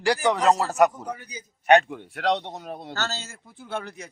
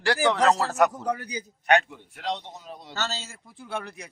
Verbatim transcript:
দেখতে হবে জঙ্গলটা সাফ করে সাইড করে, সেটাও তো কোনো রকম না না এদের প্রচুর গাফলতি আছে।